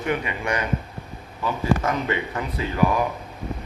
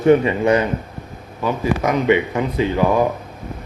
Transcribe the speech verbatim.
เครื่องแข็งแรงพร้อมติดตั้งเบรกทั้งสี่ล้อ